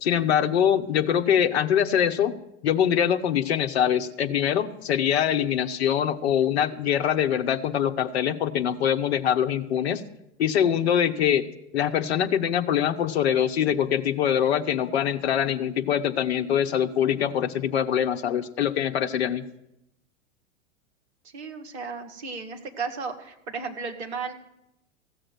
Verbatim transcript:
Sin embargo, yo creo que antes de hacer eso, yo pondría dos condiciones, ¿sabes? El primero sería la eliminación o una guerra de verdad contra los carteles porque no podemos dejarlos impunes. Y segundo, de que las personas que tengan problemas por sobredosis de cualquier tipo de droga que no puedan entrar a ningún tipo de tratamiento de salud pública por ese tipo de problemas, ¿sabes? Es lo que me parecería a mí. Sí, o sea, sí, en este caso, por ejemplo, el tema